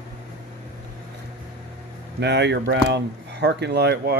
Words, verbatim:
Now your brown parking light wire.